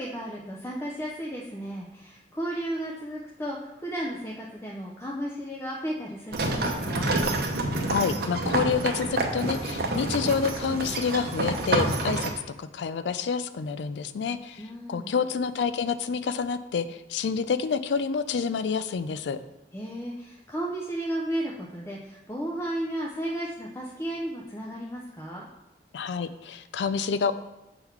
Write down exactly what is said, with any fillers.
があると参加しやすいですね。交流が続くと普段の生活でも顔見知りが増えたりするんですか？はい、まあ、交流が続くとね、日常の顔見知りが増えて挨拶とか会話がしやすくなるんですね。こう共通の体験が積み重なって心理的な距離も縮まりやすいんです。えー、顔見知りが増えることで防犯や災害時の助け合いにもつながりますか？はい、顔見知りが